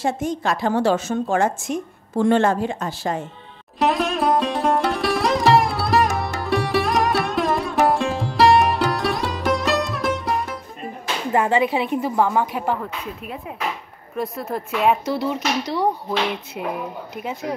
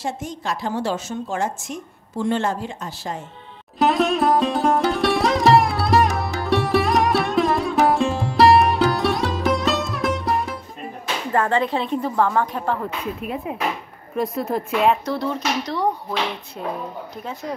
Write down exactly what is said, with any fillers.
সাথেই কাঠামো দর্শন করাচ্ছি পুণ্য লাভের আশায়। দাদার এখানে কিন্তু বামা খেপা হচ্ছে, ঠিক আছে, প্রস্তুত হচ্ছে, এত দূর কিন্তু হয়েছে, ঠিক আছে।